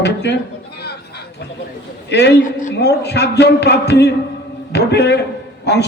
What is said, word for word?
এই মোট সাতজন প্রার্থী ভোটে অংশ